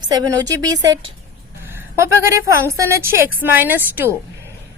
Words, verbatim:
Seven होची B set. मो पाखरे फंक्शन अच्छी एक्स माइनस टू